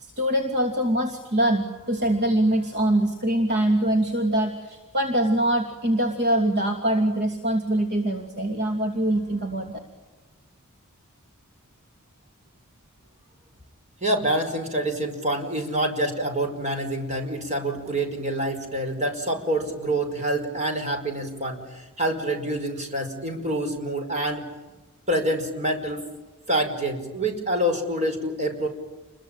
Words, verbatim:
Students also must learn to set the limits on the screen time to ensure that one does not interfere with the academic responsibilities, I would say. Yeah, what you will think about that? Yeah, balancing studies and fun is not just about managing time, it's about creating a lifestyle that supports growth, health, and happiness. Fun helps reducing stress, improves mood, and presents mental factors, which allows students to appro-